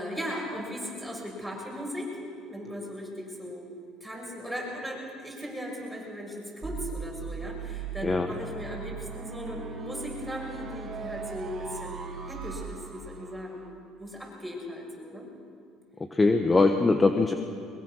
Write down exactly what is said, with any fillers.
Ja, und wie sieht's aus mit Partymusik? Wenn man so richtig so tanzen oder oder ich finde ja zum Beispiel, wenn ich jetzt putze oder so, ja, dann Ja. mache ich mir am liebsten so 'ne Musik dran, die die die halt so 'n bisschen hektisch ist, wie soll ich sagen, wo's abgeht halt so, ne? Okay, ja, ich bin da da bin ich